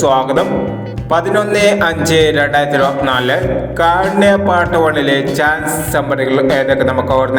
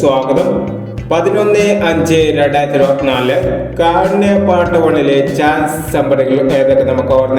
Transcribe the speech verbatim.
സ്വാഗതം. പതിനൊന്ന് അഞ്ച് രണ്ടായിരത്തി ഇരുപത്തിനാലില് കാരുണ്യ പാർട്ട് വണ്ണിലെ ചാൻസ് സംഭരങ്ങൾ ഏതൊക്കെ നമുക്ക്